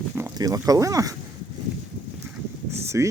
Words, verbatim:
От, віла калина. Світ.